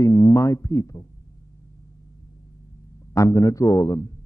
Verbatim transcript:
My people, I'm going to draw them.